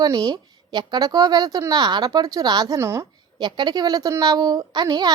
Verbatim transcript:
కొని ఎక్కడికో వెళుతున్న ఆడపడుచు రాధను ఎక్కడికి వెళుతున్నావు అని